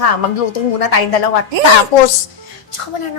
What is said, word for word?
Ha, magluto muna tayong dalawa. Tapos, tsaka wala na